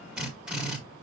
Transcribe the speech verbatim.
(no speech)